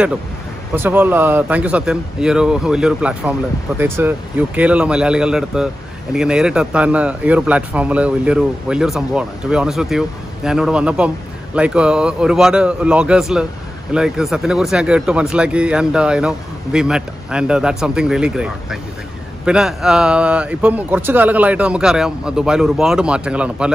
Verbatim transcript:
First of all thank you Sathyan, ഈ ഒരു വലിയൊരു പ്ലാറ്റ്ഫോമിൽ, പ്രത്യേകിച്ച് യു കെയിലുള്ള മലയാളികളുടെ അടുത്ത് എനിക്ക് നേരിട്ടെത്താൻ ഈ ഒരു പ്ലാറ്റ്ഫോമിൽ വലിയൊരു വലിയൊരു സംഭവമാണ്. To be honest with you, ഞാനിവിടെ വന്നപ്പം ലൈക്ക് ഒരുപാട് വ്ളോഗേഴ്സിൽ ലൈക്ക് സത്യനെ കുറിച്ച് ഞാൻ കേട്ടു മനസ്സിലാക്കി, and you know we met and that something really great. പിന്നെ ഇപ്പം കുറച്ച് കാലങ്ങളായിട്ട് നമുക്കറിയാം ദുബായിൽ ഒരുപാട് മാറ്റങ്ങളാണ്. പല